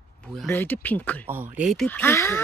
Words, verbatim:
뭐야? 레드 핑클. 어, 레드 핑클. 아